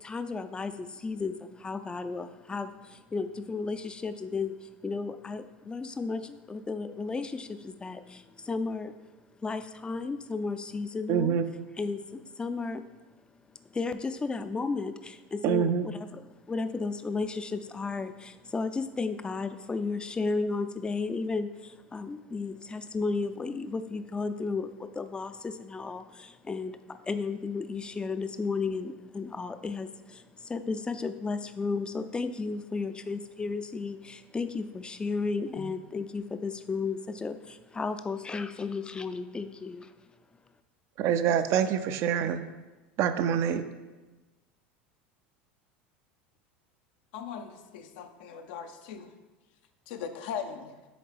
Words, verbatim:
times of our lives and seasons of how God will have, you know, different relationships. And then, you know, I learned so much with the relationships is that some are lifetime, some are seasonal, mm-hmm. and some are there just for that moment. And so mm-hmm. whatever whatever those relationships are. So I just thank God for your sharing on today, and even um, the testimony of what, you, what you've gone through with the losses and all, and and everything that you shared on this morning and, and all. It has been such a blessed room. So thank you for your transparency. Thank you for sharing, and thank you for this room. Such a powerful space on this morning. Thank you. Praise God. Thank you for sharing, Doctor Monique. I wanted to say something in regards to to the cutting